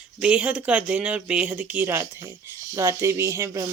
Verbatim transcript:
बेहद का दिन और बेहद की रात है। गाते भी हैं ब्रह्मा